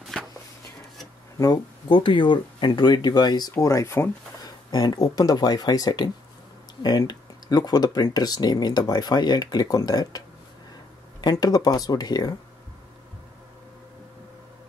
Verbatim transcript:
Now go to your Android device or iPhone and open the Wi-Fi setting and look for the printer's name in the Wi-Fi and click on that. Enter the password here